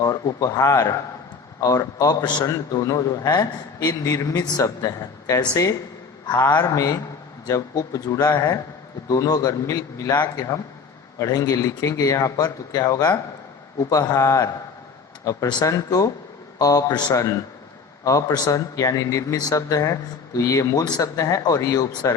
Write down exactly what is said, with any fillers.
और उपहार और अप्रसन्न दोनों जो है ये निर्मित शब्द हैं। कैसे? हार में जब उप जुड़ा है तो दोनों अगर मिल मिला के हम पढ़ेंगे लिखेंगे यहाँ पर तो क्या होगा? उपहार। और प्रसन्न को अप्रसन्न, अप्रसन्न यानी निर्मित शब्द है तो ये मूल शब्द है और ये उपसर्ग